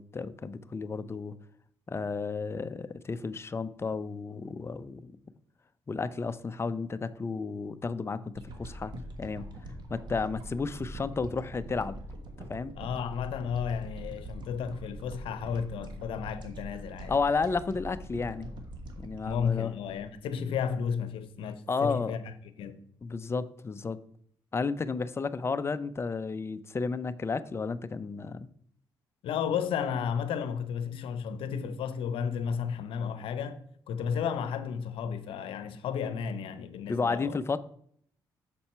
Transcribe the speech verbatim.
كانت بتقول لي برضو آه تقفل الشنطة و... و... والاكل اصلا حاول ان انت تاكله تاخده معاك وانت في الفسحة يعني. ما ت... ما تسيبوش في الشنطة وتروح تلعب، انت فاهم. اه عامة اه يعني شنطتك في الفسحة حاول تاخدها معاك وانت نازل او عادي. على الاقل خد الاكل يعني. يعني ما ممكن ما- اه يعني ما تسيبش فيها فلوس، ما تسيبش ما تسيبش فيها اه اكل كده. بالظبط بالظبط. هل انت كان بيحصل لك الحوار ده ان انت يتسرق منك الاكل ولا انت كان؟ لا هو بص انا عامه لما كنت بسيب شن- شنطتي في الفصل وبنزل مثلا حمام او حاجه كنت بسيبها مع حد من صحابي، فيعني صحابي امان يعني بيبقوا بالنسبه قاعدين في لو. الفصل؟